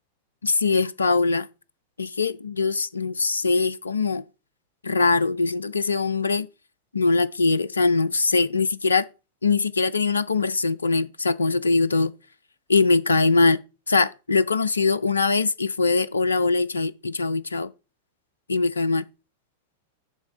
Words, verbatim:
Sí es Paula. Es que yo s- no sé, es como raro. Yo siento que ese hombre no la quiere. O sea, no sé. Ni siquiera, ni siquiera he tenido una conversación con él. O sea, con eso te digo todo. Y me cae mal. O sea, lo he conocido una vez y fue de hola, hola y chao y chao y chao. Y me cae mal.